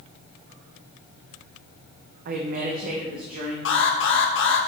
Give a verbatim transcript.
I had meditated this journey.